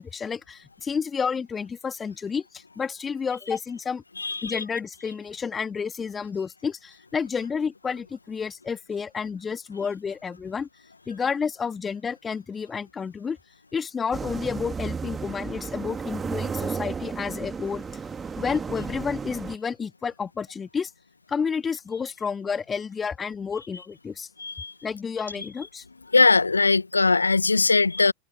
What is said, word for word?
generation. Like since we are in twenty-first century, but still we are facing some gender discrimination and racism, those things. Like gender equality creates a fair and just world where everyone, regardless of gender, can thrive and contribute. It's not only about helping women, it's about improving society as a whole. When everyone is given equal opportunities, communities go stronger, healthier, and more innovative. Like, do you have any doubts? Yeah, like uh, as you said.